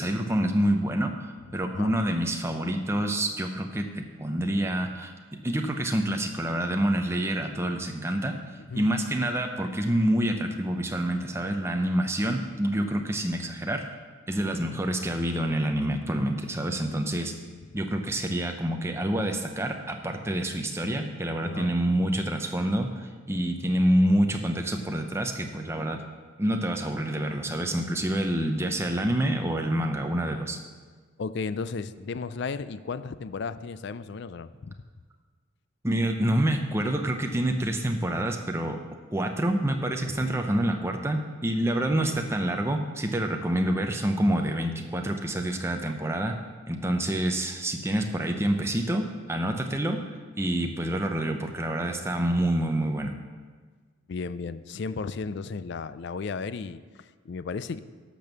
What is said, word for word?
Cyberpunk es muy bueno, pero uno de mis favoritos, yo creo que te pondría... Yo creo que es un clásico, la verdad. Demon Slayer a todos les encanta. Y más que nada porque es muy atractivo visualmente, ¿sabes? La animación, yo creo que sin exagerar, es de las mejores que ha habido en el anime actualmente, ¿sabes? Entonces... yo creo que sería como que algo a destacar, aparte de su historia, que la verdad tiene mucho trasfondo y tiene mucho contexto por detrás, que pues la verdad no te vas a aburrir de verlo, ¿sabes? Inclusive el, ya sea el anime o el manga, una de dos. Ok, entonces, Demon Slayer, ¿y cuántas temporadas tiene? ¿Sabes más o menos o no? Mira, no me acuerdo, creo que tiene tres temporadas, pero cuatro me parece que están trabajando en la cuarta. Y la verdad no está tan largo, sí te lo recomiendo ver, son como de veinticuatro episodios cada temporada. Entonces, si tienes por ahí tiempecito, anótatelo y pues verlo, Rodrigo, porque la verdad está muy, muy, muy bueno. Bien, bien, cien por ciento entonces la, la voy a ver y, y me parece